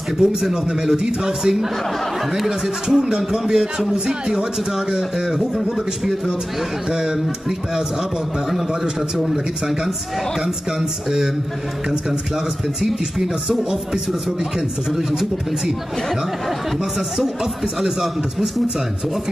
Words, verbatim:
Gebumse noch eine Melodie drauf singen. Und wenn wir das jetzt tun, dann kommen wir zur Musik, die heutzutage äh, hoch und runter gespielt wird. Ähm, nicht bei R S A, aber bei anderen Radiostationen. Da gibt es ein ganz, ganz, ganz, ähm, ganz, ganz klares Prinzip. Die spielen das so oft, bis du das wirklich kennst. Das ist natürlich ein super Prinzip. Ja? Du machst das so oft, bis alle sagen, das muss gut sein. So oft